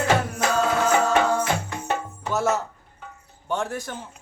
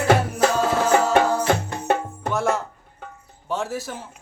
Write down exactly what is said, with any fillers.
భారతదేశం